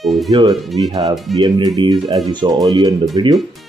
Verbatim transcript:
Over here, we have the amenities as you saw earlier in the video.